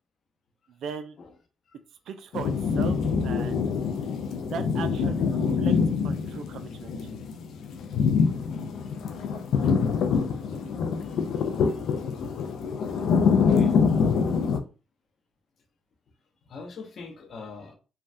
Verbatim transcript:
then it speaks for itself, and that action reflects on true commitment. Okay. I also think uh,